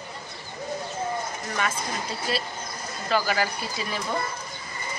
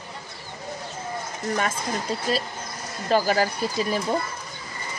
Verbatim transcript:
মাঝখান থেকে ডগার কেটে নেব।